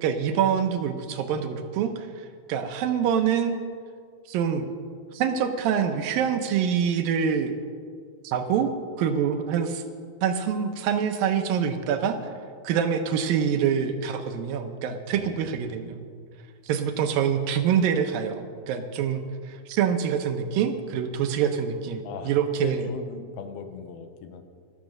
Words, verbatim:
그러니까 이번도 그렇고 저번도 그렇고 그러니까 한 번은 좀 한적한 휴양지를 가고 그리고 한 스 한 삼 삼 일 사 일 정도 있다가 그다음에 도시를 가거든요, 그러니까 태국을 가게 되면. 그래서 보통 저희는 두 군데를 가요. 그러니까 좀 휴양지 같은 느낌 그리고 도시 같은 느낌 아, 되게 이렇게 좋은 방법인 것 같긴 하네요.